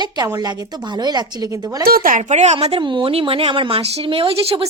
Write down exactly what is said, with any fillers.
কেমন লাগে, তো ভালোই লাগছিল কিন্তু বলে। তো তারপরে আমাদের মনি মানে আমার মাসির মেয়ে, ওই যে সবুজ